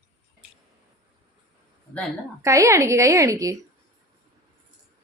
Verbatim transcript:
കൈ കാണിക്ക് കൈ കാണിക്ക്